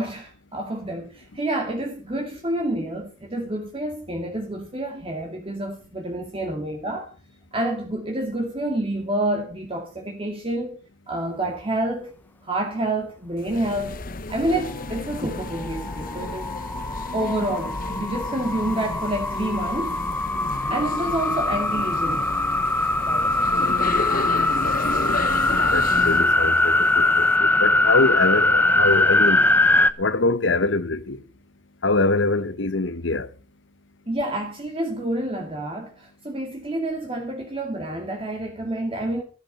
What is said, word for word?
half of them. Yeah, it is good for your nails, it is good for your skin, it is good for your hair because of vitamin C and omega, and it, go- it is good for your liver detoxification, uh, gut health, heart health, brain health. I mean, it's, it's a superfood basically. So it is overall, you just consume that for like three months, and it is also anti-aging. Really sounds like a good topic. But how, avail- how, I mean, what about the availability? How available it is in India? Yeah, actually, it is grown in Ladakh. So basically, there is one particular brand that I recommend. I mean,